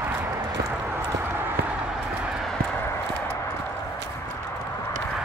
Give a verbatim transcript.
(no speech)